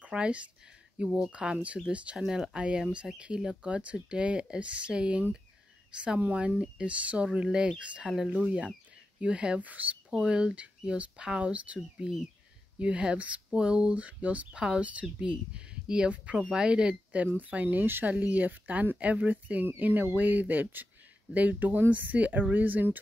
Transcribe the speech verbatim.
Christ, you welcome to this channel. I am Sakila. God today is saying someone is so relaxed. Hallelujah. You have spoiled your spouse to be. You have spoiled your spouse to be. You have provided them financially. You have done everything in a way that they don't see a reason to